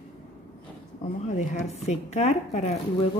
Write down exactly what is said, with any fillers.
Vamos a dejar secar para luego